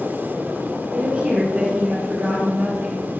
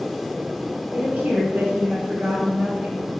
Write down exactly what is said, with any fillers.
It appeared that he had forgotten nothing.